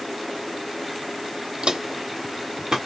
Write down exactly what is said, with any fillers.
(no speech)